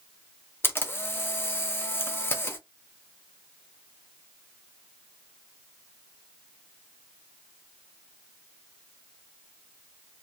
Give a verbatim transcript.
(no speech)